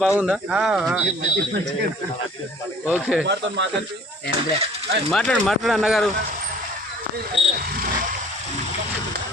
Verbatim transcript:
బాగుందా? ఓకే మాట్లాడు మాట్లాడు అన్నగారు.